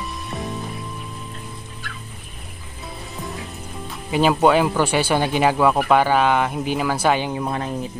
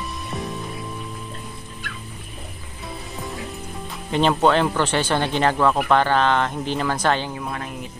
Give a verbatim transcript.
Ganyan po ay yung proseso na ginagawa ko para hindi naman sayang yung mga nangingitla.